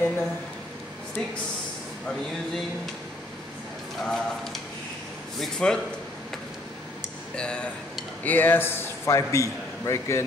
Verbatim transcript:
And sticks, I'm using uh, Wickford uh, A S five B American